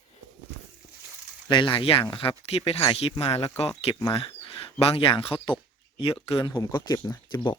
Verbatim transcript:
หลายๆอย่างครับที่ไปถ่ายคลิปมาแล้วก็เก็บมาบางอย่างเขาตกเยอะเกินผมก็เก็บนะจะบอก